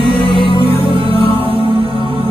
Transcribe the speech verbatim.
(no speech)